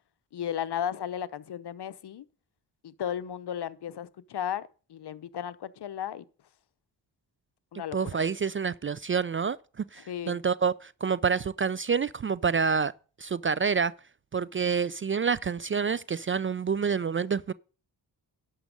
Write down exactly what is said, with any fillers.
y de la nada sale la canción de Messi y todo el mundo la empieza a escuchar y le invitan al Coachella y pff, Y una puff, locura. ahí sí es una explosión, ¿no? Sí, Tanto como para sus canciones como para su carrera. Porque si bien las canciones que sean un boom en el momento es muy